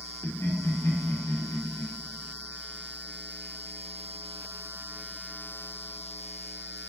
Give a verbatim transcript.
(no speech)